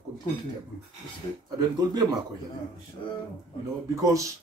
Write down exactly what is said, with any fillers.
continue. I've been told be my you know, because